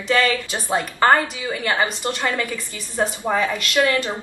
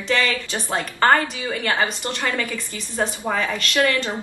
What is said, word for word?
day, just like I do, and yet I was still trying to make excuses as to why I shouldn't or